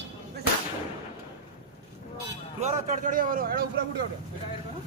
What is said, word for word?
चढ़ चढ़िया एड़ा ऊपर फुट